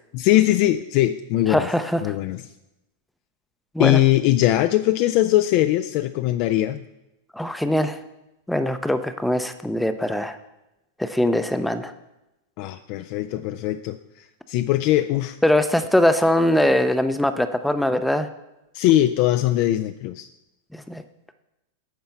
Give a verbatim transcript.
Sí, sí, sí, sí, muy buenos, muy buenos. Bueno, Y, y ya, yo creo que esas dos series te recomendaría. oh, genial. Bueno, creo que con eso tendré para el fin de semana. Ah, perfecto, perfecto. Sí, porque, uff, Pero estas todas son de, de la misma plataforma, ¿verdad? sí, todas son de Disney Plus. Disney.